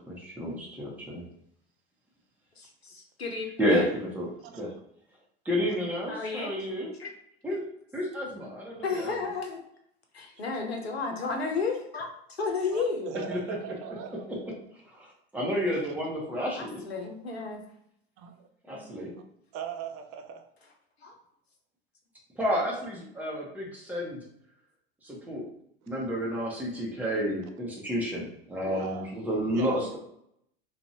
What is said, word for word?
questions to actually. Good evening. Yeah. Good. Good evening, Alice. How are you? How are you? Who, who's Asma? I don't know. No, no, do I? Do I know you? Do I know you? I know you as the wonderful Ashley. Ashley, yeah. Ashley. Uh, Pa, Ashley's um, a big SEND support member in our C T K institution. Um, there's a lot of stuff.